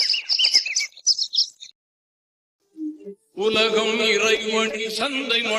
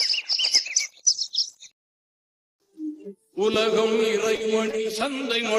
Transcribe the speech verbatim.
உலகம் இறைவனி சந்தை